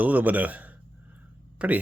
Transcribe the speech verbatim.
A little bit of pretty